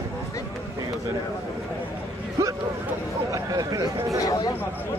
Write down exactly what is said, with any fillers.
Here goes in it.